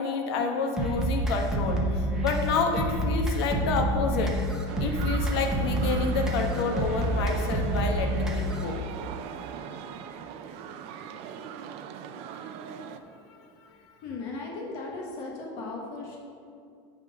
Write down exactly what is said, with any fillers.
heat, I was losing control. But now it feels like the opposite. It feels like regaining the control over myself by letting it go. Hmm, and I think that is such a powerful